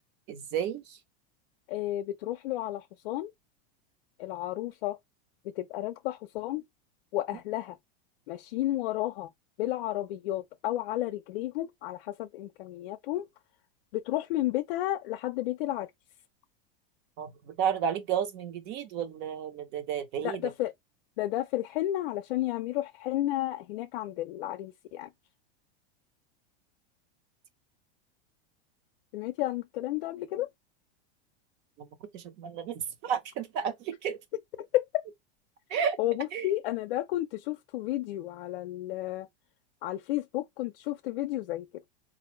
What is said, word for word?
ازاي؟ آه، بتروح له على حصان. العروسة بتبقى راكبة حصان، وأهلها ماشيين وراها بالعربيات أو على رجليهم على حسب إمكانياتهم. بتروح من بيتها لحد بيت العريس. آه، بتعرض عليك جواز من جديد ولا ولا ده ده ده لا، ايه ده ده؟ في ده ده في الحنة علشان يعملوا حنة هناك عند العريس يعني. سمعتي عن الكلام ده قبل كده؟ أنا ما كنتش اتمنى ان اسمع كده قبل كده. هو بصي، انا ده كنت شفته فيديو على ال على الفيسبوك، كنت شفت فيديو زي كده.